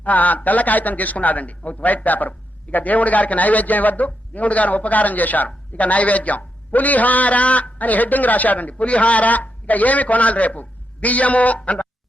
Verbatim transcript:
తెల్ల కాగితం తీసుకున్నాడండి, white paper. ఇక దేవుడి గారికి నైవేద్యం ఇవ్వద్దు, దేవుడి గారిని ఉపకారం చేశారు. ఇక నైవేద్యం పులిహార అని హెడ్డింగ్ రాశాడండి, పులిహార. ఇక ఏమి కొనాలి రేపు? బియ్యము అని